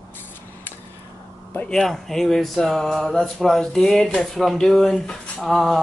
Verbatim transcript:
But yeah, anyways, uh, that's what I did. That's what I'm doing. Uh,